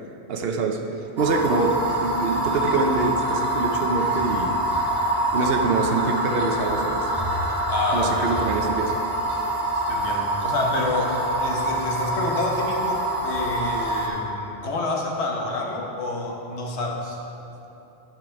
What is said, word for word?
hacer, ¿sabes? No sé, como hipotéticamente estás en el hecho de muerte y, y no sé, como sentirte realizado, ¿sabes? Ah, no sé qué es lo que me haría sentir eso. Entiendo. O sea, pero este, te estás preguntando a ti mismo eh, ¿cómo lo vas a hacer para lograrlo o no sabes?